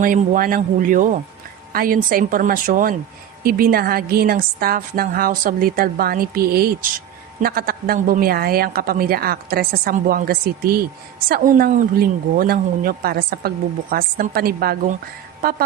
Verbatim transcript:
ngayong buwan ng Hulyo. Ayon sa impormasyon, ibinahagi ng staff ng House of Little Bunny P H, nakatakdang bumiyahe ang kapamilya actress sa Zamboanga City sa unang linggo ng Hunyo para sa pagbubukas ng panibagong papa